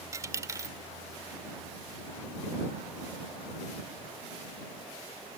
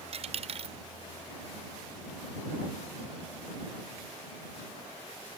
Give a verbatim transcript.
(no speech)